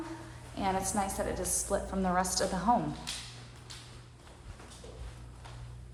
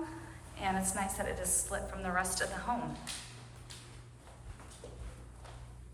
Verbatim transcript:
and it's nice that it is split from the rest of the home.